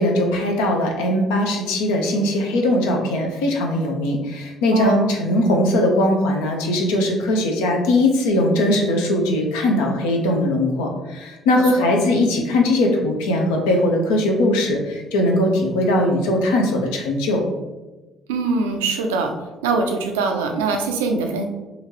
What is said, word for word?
就拍到了 M 八十七 的信息黑洞照片，非常的有名。那张哦，橙红色的光环呢，其实就是科学家第一次用真实的数据看到黑洞的轮廓。那和孩子一起看这些图片和背后的科学故事，就能够体会到宇宙探索的成就。嗯，是的，那我就知道了，那谢谢你的分